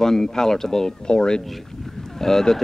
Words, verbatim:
unpalatable porridge uh, that